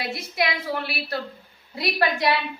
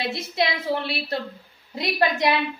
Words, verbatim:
resistance only to represent